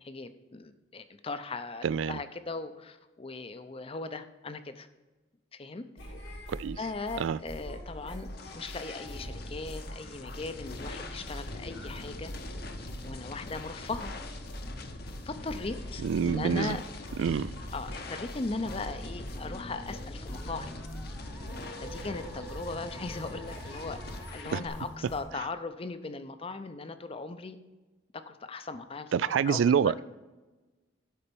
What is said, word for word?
حجاب م آآ طرحة تمام. لبسها كده و و وهو ده أنا كده، فاهم؟ ف كويس، آه. آآ طبعًا مش لاقية أي شركات، أي مجال إن الواحد يشتغل في أي حاجة، وأنا واحدة مرفّهة. فاضطريت إن إمم بالنسب أنا إمم. آه، اضطريت إن أنا بقى إيه، أروح أسأل في مطاعم. فدي كانت تجربة بقى مش عايزة أقول لك اللي هو اللي هو أنا أقصى تعرُّف بيني وبين المطاعم إن أنا طول عمري باكل في أحسن مطاعم في طب مصر أو حاجز في اللغة. المغرب.